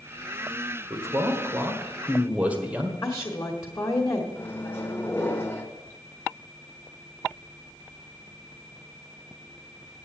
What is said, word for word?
For twelve o'clock, who was the young? I should like to buy an egg.